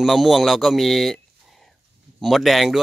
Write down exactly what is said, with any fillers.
มะม่วงเราก็มีมดแดงด้วย